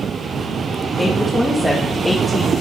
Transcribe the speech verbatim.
April twenty-seventh, eighteen